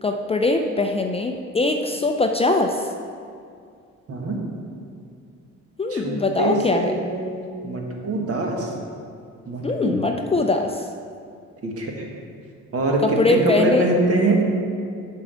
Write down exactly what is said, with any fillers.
कपड़े पहने एक सौ पचास। बताओ क्या है? मटकू दास। हम्म मटकू दास। ठीक है। और कपड़े पहने पहनते हैं